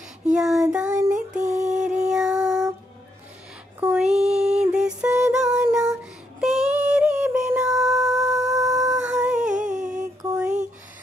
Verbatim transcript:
याद आने तेरिया कोई दिसदा ना तेरे बिना है कोई